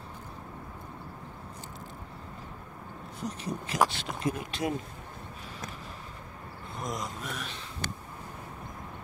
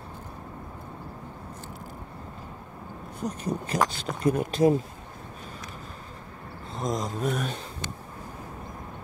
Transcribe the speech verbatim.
Fucking cat stuck in a tin. Oh man.